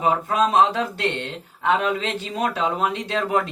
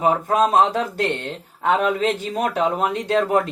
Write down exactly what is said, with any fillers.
from other, they are always immortal, only their body